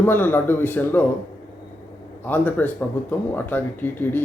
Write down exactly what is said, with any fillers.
తిరుమల లడ్డు విషయంలో ఆంధ్రప్రదేశ్ ప్రభుత్వం అట్లాగే టీటీడీ